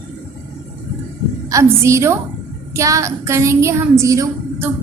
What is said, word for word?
अब ज़ीरो क्या करेंगे हम, ज़ीरो तो